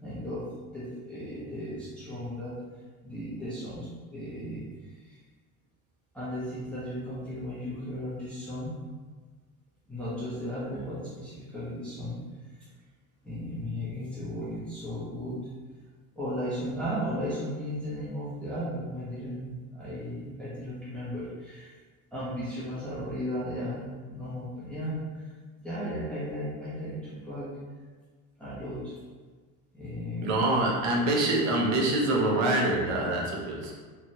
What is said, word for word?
kind of the uh, the strong that the the songs uh, and the things that you can feel when you hear this song, not just the album but specifically the song. Uh, Me Against the World, it's so good. All I Saw, ah, All I Saw Me is the name of the album. I didn't, I, I didn't remember. Um, Vicious Arriba, yeah, no, yeah, yeah. I, I like, I like Tupac a lot. No, Um, ambitious, ambitious of a writer. Uh, that's a good.